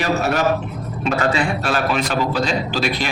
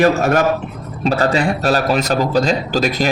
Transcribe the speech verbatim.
अब अगर बताते हैं पहला कौन सा बहुपद है, तो देखिए